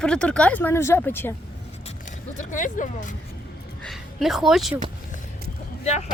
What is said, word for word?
Переторкаюсь, в мене вже пече. Ну торкнись до мами. Не хочу. Бляха.